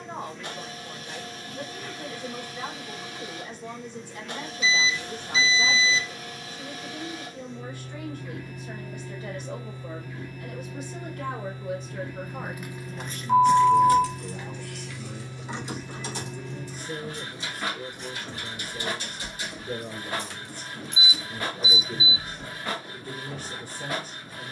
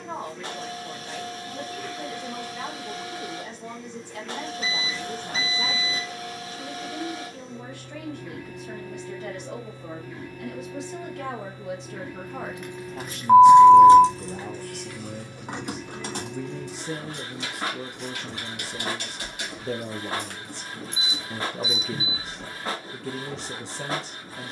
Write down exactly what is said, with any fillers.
all original report, right? But fingerprint is the most valuable clue as long as its evidential value is not exaggerated. She was beginning to feel more strangely concerning Mister Dennis Oglethorpe, and it was Priscilla Gower who had stirred her heart. Actions clearly allow us to we need cells that will support portions on the cells that are lines, and double gains. The gains of the sense